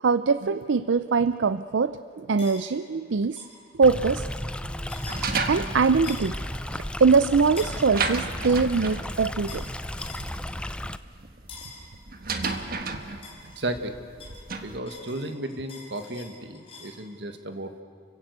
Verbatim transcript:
How different people find comfort, energy, peace, focus, and identity in the smallest choices they make every day. Exactly. Because choosing between coffee and tea isn't just about